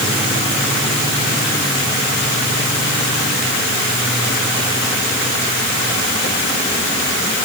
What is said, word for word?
(no speech)